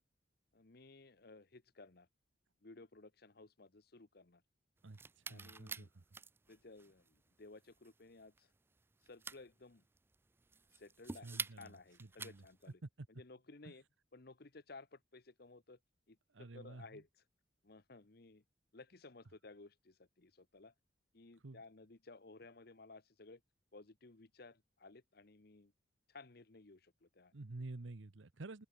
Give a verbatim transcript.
अ, मी अ, हेच करणार. Video production house माझं सुरू करणार. अच्छा. आणि त्याच्या देवाच्या कृपेने आज सगळं एकदम सेटल्ड आहे, छान छान झालं. आहे. सगळं सेटल्ड. छान चालू आहे. म्हणजे नोकरी नाहीये, पण नोकरीच्या चार पट पैसे कमवतो इतकं अरे तर वाह! आहेच. मग मी लकी समजतो त्या गोष्टीसाठी स्वतःला, की खूप त्या नदीच्या ओहऱ्यामध्ये मला असे सगळे पॉझिटिव्ह विचार आलेत आणि मी छान निर्णय घेऊ शकलो त्या निर्णय घेतला. खरंच